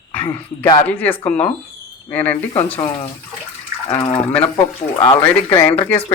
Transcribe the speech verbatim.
గారెలు చేసుకుందాం. నేనండి కొంచెం మినపప్పు ఆల్రెడీ గ్రైండర్కి వేసి